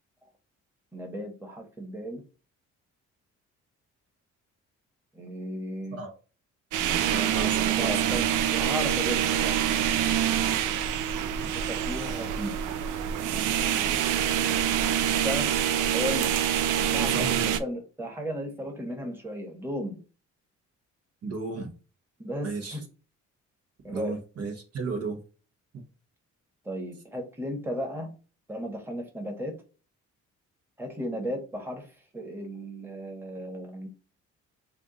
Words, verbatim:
نبات بحرف الدال. مم، اه. لا صعبة استنى، لا هعرف اجيبها لا. وفاكهة فيه. استنى اقول لك. لا مش بالظبط. استنى، ده حاجة انا لسه واكل منها من شوية، دوم. دوم. بس. ماشي. دوم بس. ماشي حلو دوم. طيب هات لي انت بقى، طالما دخلنا في نباتات، هات لي نبات بحرف ال